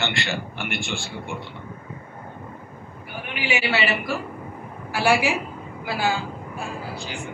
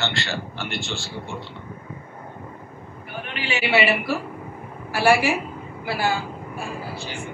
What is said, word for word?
ఆకాంక్ష అందించవలసిందిగా కోరుతున్నాం. గౌరవనీయులేని మేడంకు అలాగే మన